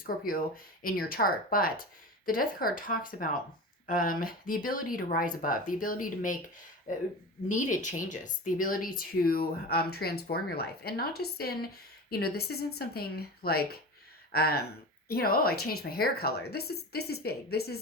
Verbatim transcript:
Scorpio in your chart. But the Death card talks about um, the ability to rise above, the ability to make uh, needed changes, the ability to um, transform your life. And not just in, you know, this isn't something like, um, you know, oh, I changed my hair color. This is, this is big. This is